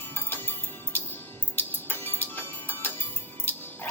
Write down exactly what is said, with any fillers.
(no speech)